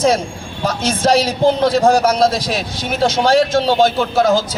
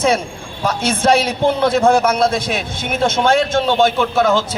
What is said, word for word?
Israeli পণ্য যেভাবে বাংলাদেশে সীমিত সময়ের জন্য বয়কট করা হচ্ছে।